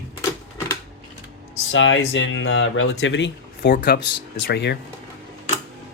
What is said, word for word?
Size and uh, relativity, four cups, this right here.